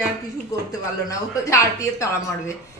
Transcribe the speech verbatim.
আর কিছু করতে পারলো না, ও ঝাড় দিয়ে তাড়া মারবে।